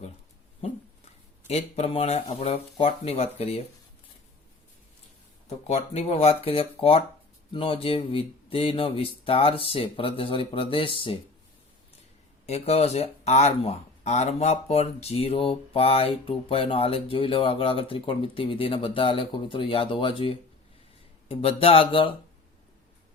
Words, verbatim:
એ જ પ્રમાણે આપણે કોટની વાત કરીએ તો કોટની પણ વાત કરીએ. કોટનો જે વિધેયનો વિસ્તાર છે પ્રદેશ સોરી પ્રદેશ છે એ કયો છે? આરમાં. આરમાં પણ જીરો પાઈ ટુ પાઈ નો આલેખ જોઈ લો. આગળ આગળ ત્રિકોણમિતિ વિધેયના બધા આલેખો મિત્રો યાદ હોવા જોઈએ. એ બધા આગળ